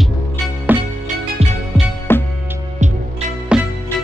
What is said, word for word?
(no speech)